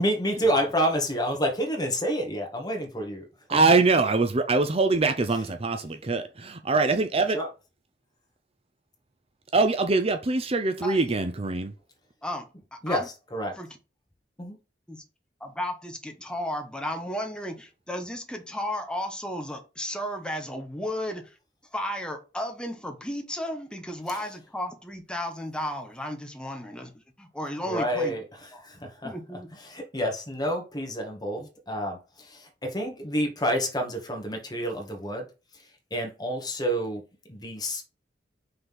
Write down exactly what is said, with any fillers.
Me, me too. I promise you. I was like, he didn't say it yet. I'm waiting for you. I know. I was I was holding back as long as I possibly could. All right. I think Evan. Oh, yeah. Okay. Yeah. Please share your three I, again, Kareem. Um. Yes. I, correct. For, about this guitar, but I'm wondering, does this guitar also serve as a wood fire oven for pizza? Because why does it cost three thousand dollars? I'm just wondering. Does, or is only right. Yes, no pizza involved. Uh, I think the price comes from the material of the wood and also the